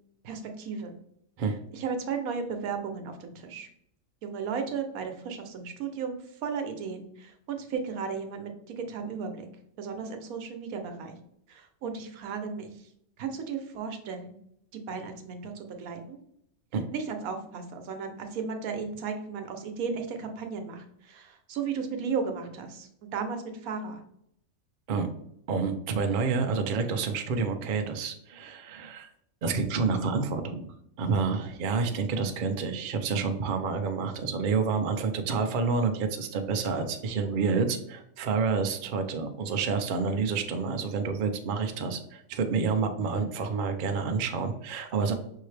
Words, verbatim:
Perspektive. Hm. Ich habe zwei neue Bewerbungen auf dem Tisch. Junge Leute, beide frisch aus dem Studium, voller Ideen. Uns fehlt gerade jemand mit digitalem Überblick, besonders im Social-Media-Bereich. Und ich frage mich, kannst du dir vorstellen, die beiden als Mentor zu begleiten? Nicht als Aufpasser, sondern als jemand, der ihnen zeigt, wie man aus Ideen echte Kampagnen macht. So wie du es mit Leo gemacht hast und damals mit Farah. Ja. Und zwei neue, also direkt aus dem Studium, okay, das, das klingt schon nach Verantwortung. Aber ja, ich denke, das könnte ich. Ich habe es ja schon ein paar Mal gemacht. Also Leo war am Anfang total verloren und jetzt ist er besser als ich in Reels. Farah ist heute unsere schärfste Analysestimme. Also wenn du willst, mache ich das. Ich würde mir ihre Mappen einfach mal gerne anschauen. Aber sag